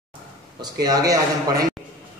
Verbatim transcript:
उसके आगे आगे हम पढ़ेंगे